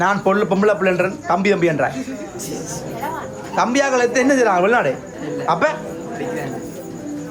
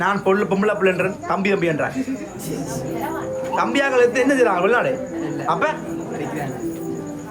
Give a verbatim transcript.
நான் பொண்ணு பொம்பளை பிள்ளைன்ற தம்பி தம்பி என்றான் தம்பியாங்களுக்கு என்ன செய்யறாங்க வெளிநாடு அப்ப